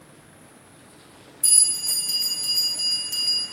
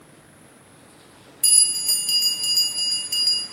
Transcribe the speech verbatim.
(no speech)